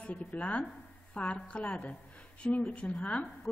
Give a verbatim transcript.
klassik bilan farq qiladi. Shuning uchun ham